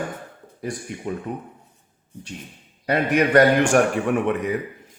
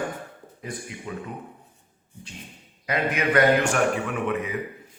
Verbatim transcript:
is equal to G. And their values are given over here.